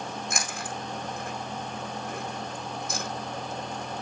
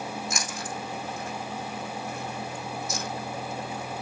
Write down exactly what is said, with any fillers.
(no speech)